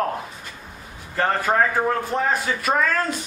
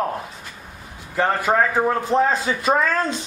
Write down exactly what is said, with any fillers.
Got a tractor with a plastic trans?